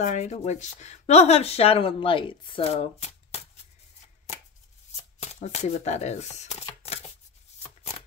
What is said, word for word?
side, which we all have shadow and light, so let's see what that is.